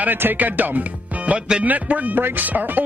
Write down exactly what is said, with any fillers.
gotta take a dump, but the network breaks are